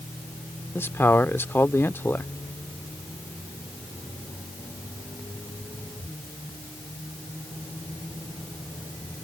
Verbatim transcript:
This power is called the intellect.